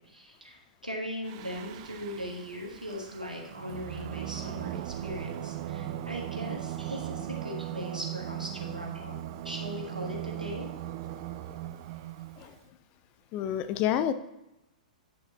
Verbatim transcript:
Carrying them through the year feels like honoring my summer experience. I guess this is a good place for us to wrap up. Shall we call it a day? Mm, yeah,